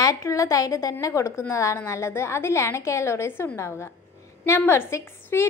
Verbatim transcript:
ഫാറ്റുള്ള തൈര് തന്നെ കൊടുക്കുന്നതാണ് നല്ലത്. അതിലാണ് കാലോറീസ് ഉണ്ടാവുക. Number six, sweet